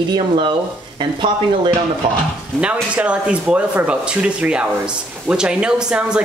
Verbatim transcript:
medium low, and popping a lid on the pot. Now we just gotta let these boil for about two to three hours, which I know sounds like